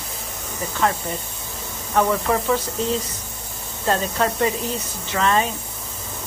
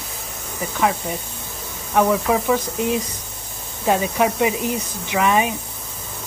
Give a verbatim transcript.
the carpet. Our purpose is that the carpet is dry